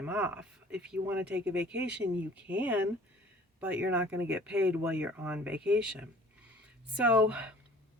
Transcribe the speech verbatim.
off. If you want to take a vacation, you can, but you're not going to get paid while you're on vacation. So